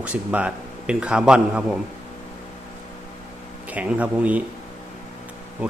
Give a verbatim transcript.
หกสิบบาทเป็นคาร์บอนครับผมแข็งครับพวกนี้โอ